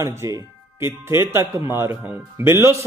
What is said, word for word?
ਜੇ ਕਿੱਥੇ ਤੱਕ ਮਾਰ ਹੋਂ ਬਿੱਲੋ